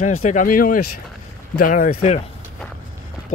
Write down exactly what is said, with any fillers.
en este camino es de agradecer